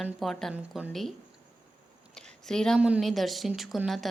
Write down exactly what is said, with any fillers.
Pot అనుకోండి. శ్రీరాముని దర్శించుకున్న